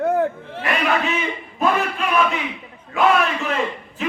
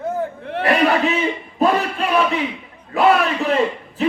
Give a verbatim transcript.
এই মাটি পবিত্র মাটি লড়াই করে